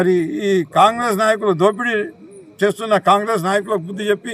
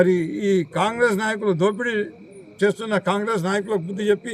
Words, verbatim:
మరి ఈ కాంగ్రెస్ నాయకులు దోపిడీ చేస్తున్న కాంగ్రెస్ నాయకులకు బుద్ధి చెప్పి